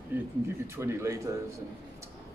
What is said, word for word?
You can give you twenty litres and